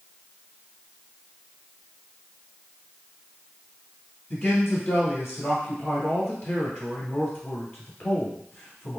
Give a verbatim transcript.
The Gens of Dalius had occupied all the territory northward to the pole, from